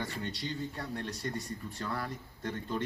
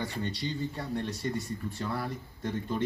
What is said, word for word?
civica nelle sedi istituzionali, territoriali